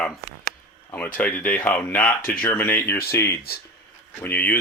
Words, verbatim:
Um, I'm going to tell you today how not to germinate your seeds. When you use